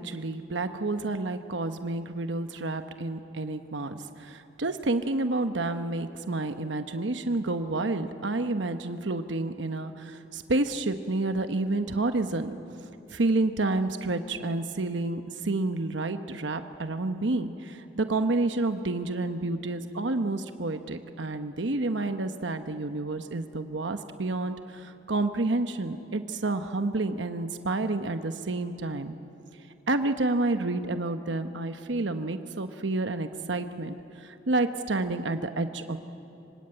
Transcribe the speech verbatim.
Actually, black holes are like cosmic riddles wrapped in enigmas. Just thinking about them makes my imagination go wild. I imagine floating in a spaceship near the event horizon, feeling time stretch and seeing, seeing light wrap around me. The combination of danger and beauty is almost poetic, and they remind us that the universe is the vast beyond comprehension. It's a humbling and inspiring at the same time. Every time I read about them, I feel a mix of fear and excitement, like standing at the edge of